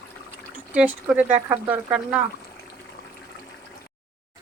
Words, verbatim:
Test করে দেখার দরকার না?